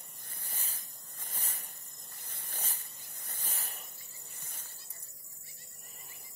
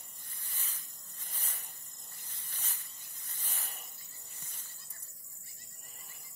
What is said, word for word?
(no speech)